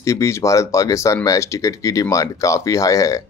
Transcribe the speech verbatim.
के बीच Bharat Pakistan match ticket की demand काफी हाई है।